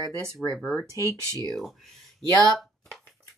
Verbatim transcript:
where this river takes you. Yup.